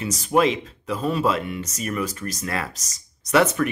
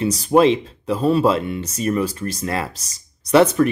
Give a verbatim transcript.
You can swipe the home button to see your most recent apps. So that's pretty